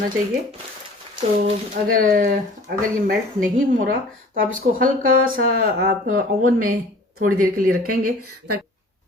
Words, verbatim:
चाहिए। तो अगर अगर ये मेल्ट नहीं हो रहा तो आप इसको हल्का सा आप ओवन में थोड़ी देर के लिए रखेंगे ताकि